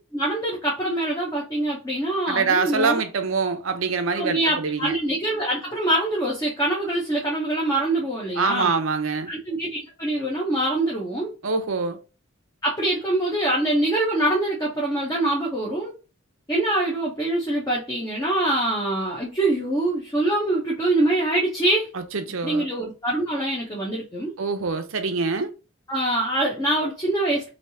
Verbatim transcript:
நடந்ததுக்கு அப்புறமேல தான் பார்த்தீங்க அப்டின்னா, அடடா! அதுவும் மோ சொல்லாம விட்டோமோ! அப்டிங்கிற மாரி வருத்தப்படுவீங்க. அந்த நிகழ்வு அதுக்கப்புறம் மறந்துருவோம். சில கனவுகள் சில கனவுகள்லாம் மறந்துருவோம் இல்லையா? ஆமா, ஆமாங்க. அந்த மாரி என்ன பண்ணிருவேன்னா மறந்துருவோம். ஓஹோ! அப்படி இருக்கும்போது, அந்த நிகழ்வு நடந்ததுக்கு அப்புறமேல் தான் ஞாபகம் வரும். என்ன ஆயிடும் அப்படின்னு சொல்லி பார்த்தீங்கன்னா, "ஐய்யய்யோ! சொல்லாம விட்டுட்டோம். இந்த மாரி ஆயிடுச்சே!" அச்சச்சோ! அப்படிங்கிற ஒரு தருணம்லாம் எனக்கு வந்திருக்கு. ஓஹோ! சரிங்க. ஆ, அது நான் ஒரு சின்ன வயசு